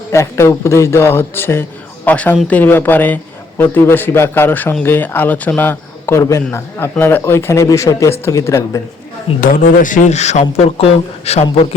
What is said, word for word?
একটা উপদেশ দেওয়া হচ্ছে, অশান্তির ব্যাপারে প্রতিবেশী বা কারো সঙ্গে আলোচনা করবেন না, আপনারা ওইখানে বিষয়টি স্থগিত রাখবেন। ধনুরাশির সম্পর্ক সম্পর্কে